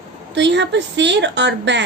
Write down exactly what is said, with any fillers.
तो यहाँ पर शेर और बैल